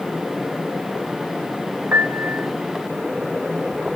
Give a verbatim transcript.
(no speech)